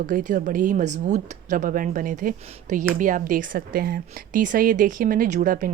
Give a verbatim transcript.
हो गई थी और बड़ी ही मजबूत रबर बैंड बने थे। तो ये भी आप देख सकते हैं। तीसरा ये देखिए मैंने जूड़ा पिन